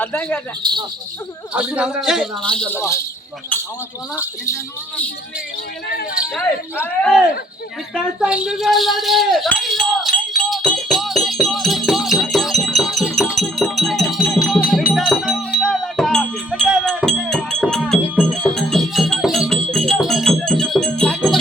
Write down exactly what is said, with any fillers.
அதான் கேட்டேன். அவன் சொன்னா